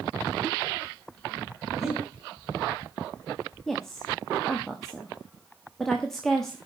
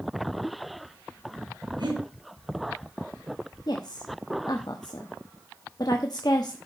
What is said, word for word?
Yes, I thought so. But I could scarce